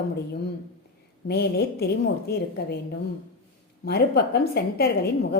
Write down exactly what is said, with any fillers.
முடியும். மேலே திரிமூர்த்தி இருக்க வேண்டும். மறுபக்கம் சென்டர்களின் முக